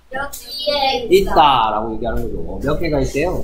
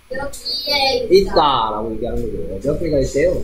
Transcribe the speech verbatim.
여기에 있다 라고 얘기하는 거죠. 몇 개가 있대요?